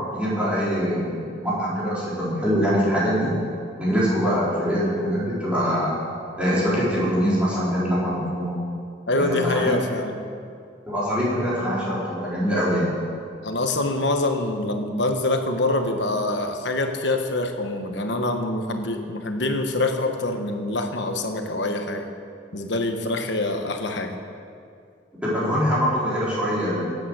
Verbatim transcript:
نجيب بقى ايه مطعم كده بس يبقى حلو يعني في الحاجات دي، نجلسه بقى الفريق الحاجات دي بتبقى آه، سباكيتي بولونيز مثلا زي لحمه مفرومه. ايوه دي بتبقى حقيقة ظريفه، فعلا. بتبقى ظريفه كده في العشاء، بتبقى جميله قوي يعني. انا اصلا معظم لما بنزل اكل بره بيبقى حاجات فيها فراخ عموما، يعني انا من محبي محبين الفراخ اكتر من لحمه او سمك او اي حاجه. بالنسبه لي الفراخ هي احلى حاجه. بتبقى دهونها برضه قليله شويه.